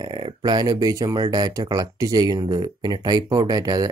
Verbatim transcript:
plan ഉപയോഗിച്ച് നമ്മൾ data collect ചെയ്യുന്നത്, പിന്നെ ടൈപ്പ് ഓഫ് ഡാറ്റ